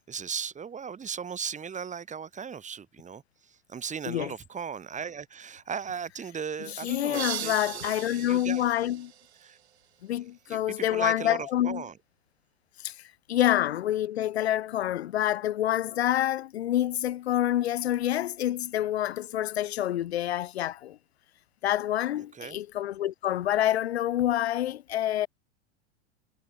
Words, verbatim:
This is oh, wow. This is almost similar like our kind of soup. You know, I'm seeing a lot Yes. of corn. I I I, I think the I don't know. Yeah, The, but I don't you know got why. you, you Because the people like one a lot that of come, corn. yeah, we take a lot of corn, but the ones that needs the corn, yes or yes, it's the one, the first I show you, the ajiaco. That one, Okay. it comes with corn, but I don't know why. Uh,